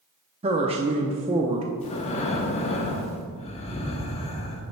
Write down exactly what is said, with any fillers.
Car wash moving forward.